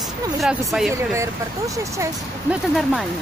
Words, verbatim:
Ну, мы сразу поехали в аэропорту шесть часиков. Ну, это нормально.